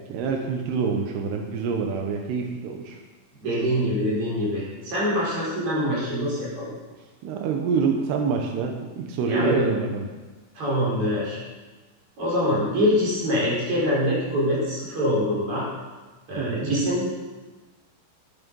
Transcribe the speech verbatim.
Genel kültür de olmuş olur. Hem güzel olur abi. Keyifli olur. Dediğin gibi dediğin gibi. Sen mi başlasın ben mi başlayayım? Nasıl yapalım? Ya abi buyurun sen başla. İlk soruyu yani, bakalım. Tamamdır. O zaman bir cisme etki eden net kuvvet sıfır olduğunda e, cisim